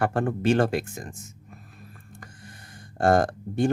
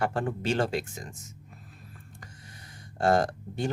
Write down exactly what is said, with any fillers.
ছাপান্ন বিল of exchange. Bill